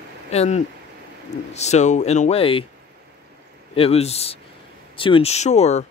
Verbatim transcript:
And so, in a way, it was to ensure